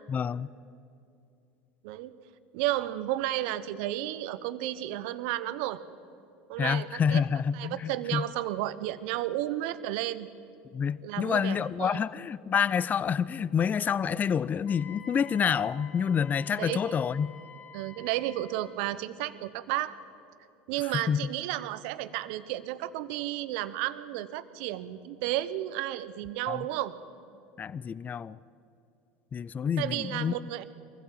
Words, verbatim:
Vâng. Đấy, nhưng mà hôm nay là chị thấy ở công ty chị là hân hoan lắm rồi. Hôm Thế nay là á? các sếp bắt tay bắt chân nhau xong rồi gọi điện nhau um hết cả lên, là Nhưng vui mà vẻ liệu lắm có rồi. ba ngày sau mấy ngày sau lại thay đổi nữa thì cũng không biết thế nào, nhưng lần này Cái chắc là đấy chốt thì rồi. ừ, cái đấy thì phụ thuộc vào chính sách của các bác. Nhưng mà chị nghĩ là họ sẽ phải tạo điều kiện cho các công ty làm ăn rồi phát triển kinh tế chứ ai lại dìm nhau, Vâng, đúng không? lại dìm nhau, dìm xuống thì Tại vì là đúng. một người